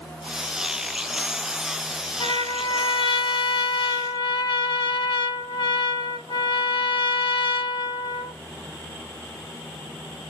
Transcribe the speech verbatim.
(no speech)